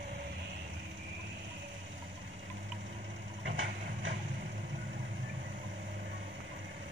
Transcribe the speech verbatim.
(no speech)